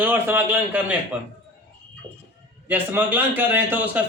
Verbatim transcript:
और समाकलन करने पर जब समाकलन कर रहे हैं तो उसका